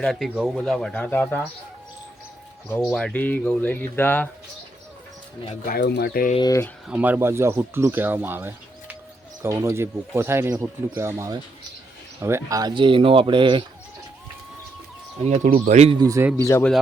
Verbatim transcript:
ત્યાંથી ઘઉં બધા વઢાતા હતા. ઘઉં વાઢી ઘઉં લઈ લીધા અને આ ગાયો માટે અમારી બાજુ આ હુટલું કહેવામાં આવે. ઘઉંનો જે ભૂકો થાય ને એને હુટલું કહેવામાં આવે. હવે આજે એનો આપણે અહીંયા થોડું ભરી દીધું છે. બીજા બધા